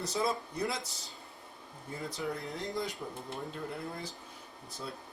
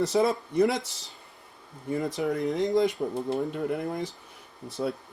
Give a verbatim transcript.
Set up units. Units already in English, but we'll go into it anyways. And select